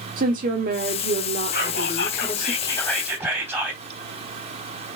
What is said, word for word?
Since you're married, you're not, I believe.